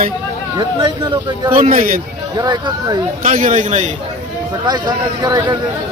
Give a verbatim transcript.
घेत नाहीत ना लोक. कोण नाही घेत? गिराईकच नाही. का गिराईक नाही? काय सांगायचं गिराईक